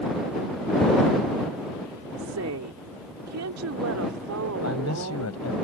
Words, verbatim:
Say, can't you let a fellow I miss you at every